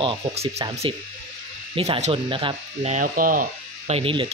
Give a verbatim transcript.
ออกหกสิบ สามสิบมิจฉาชนนะครับแล้วก็ใบนี้เหลือ